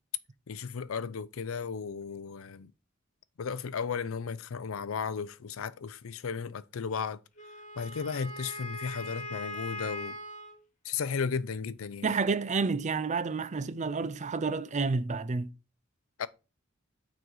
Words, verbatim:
يشوفوا الأرض وكده، وبدأوا في الأول إن هم يتخانقوا مع بعض، وش- وساعات وفي شوية منهم قتلوا بعض. بعد كده بقى هيكتشفوا إن في حضارات موجودة. ومسلسل حلو جدا جدا في يعني. حاجات قامت يعني بعد ما احنا سيبنا الارض، في حضارات قامت بعدين.